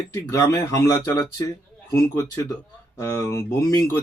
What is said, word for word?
একটি গ্রামে হামলা চালাচ্ছে, খুন করছে, বোম্বিং করছে।